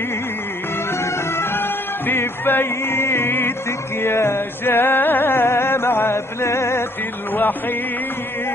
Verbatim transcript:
لفايتك يا جامعة بنات الوحيد.